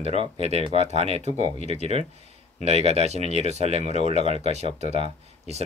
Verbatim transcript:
만들어 베델과 단에 두고 이르기를 너희가 다시는 예루살렘으로 올라갈 것이 없도다.